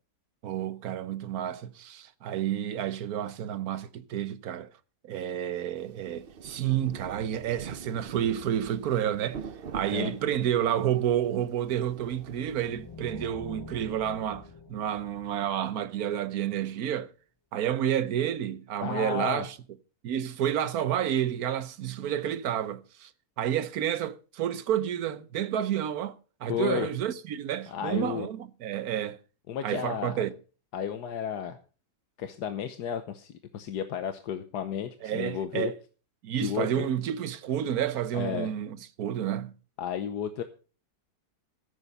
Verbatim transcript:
Ô, cara, muito massa. Aí, aí chegou uma cena massa que teve, cara. É, é, sim, cara, aí essa cena foi, foi, foi cruel, né? Aí ele É. prendeu lá o robô, o robô derrotou o Incrível, aí ele prendeu o Incrível lá numa, numa, numa armadilha lá de energia. Aí a mulher dele, a mulher Ah, elástico, isso foi lá salvar ele. Ela descobriu onde é que ele estava. Aí as crianças foram escondidas dentro do avião, ó. As duas- os foi. dois filhos, né? Aí Uma, o, uma. É, é. uma Aí fala, conta tinha. aí. Aí uma era questão da mente, né? Ela consi- conseguia parar as coisas com a mente, pra se É, é. desenvolver. E o Isso, fazia um outro. tipo um escudo, né? Fazia É, um, um escudo, né? aí o outro.